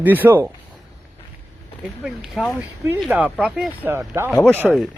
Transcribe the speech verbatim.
দিছো একটু সাহস পেয়ে দাও প্রফেসর দাও অবশ্যই